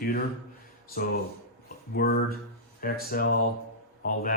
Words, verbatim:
computer. So Word, Excel, all that.